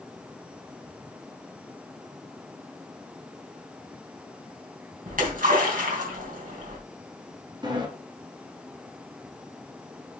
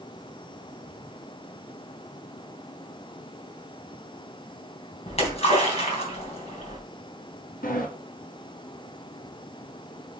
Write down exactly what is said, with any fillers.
(no speech)